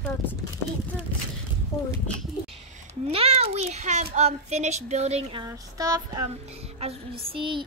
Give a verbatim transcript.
Let's eat this orgy. Now we have um, finished building our stuff. Um, as you see,